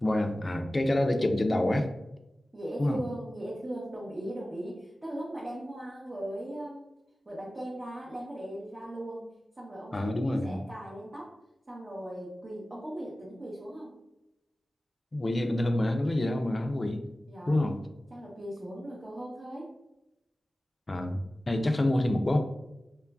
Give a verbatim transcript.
Wow, à, cái cái đó để chùm trên đầu á, Dễ đúng không? thương, dễ thương, đồng ý, đồng ý. Tức là lúc mà đem hoa với um, với bánh kem ra, đem cái đấy ra luôn, xong rồi ông À đúng cũng rồi. sẽ cài lên tóc, xong rồi quỳ. Ông có quỳ, tính quỳ xuống không? Quỳ thì bình thường mà, đâu có gì đâu mà không quỳ, đúng Rồi, không? chắc là quỳ xuống rồi cầu hôn thôi. À, hay chắc phải mua thêm một bó.